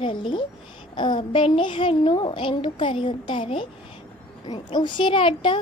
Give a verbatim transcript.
ಇದರಲ್ಲಿ ಬೆಣ್ಣೆಹಣ್ಣು ಎಂದು ಕರೆಯುತ್ತಾರೆ. ಉಸಿರಾಟ